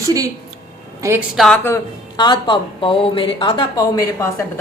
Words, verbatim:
श्री एक स्टॉक आध पाओ मेरे आधा पाओ मेरे पास है।